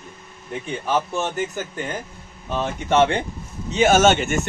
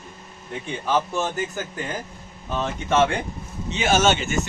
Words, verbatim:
देखिए आप देख सकते हैं किताबें ये अलग है, जैसे